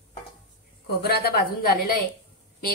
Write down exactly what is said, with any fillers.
खोबरं आता भाजून झालेलं आहे.